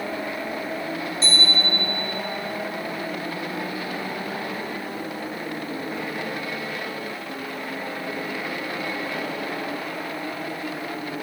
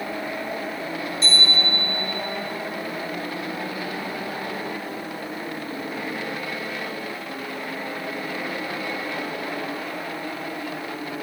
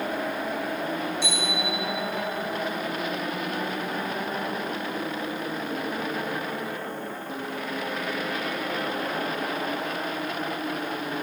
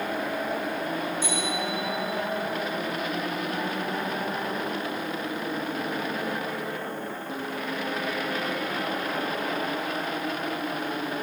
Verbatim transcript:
(no speech)